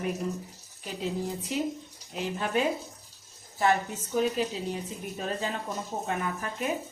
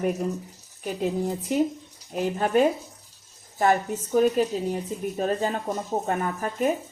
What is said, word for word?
বেগুন কেটে নিয়েছি এইভাবে চার পিস করে কেটে নিয়েছি, ভিতরে যেন কোনো পোকা না থাকে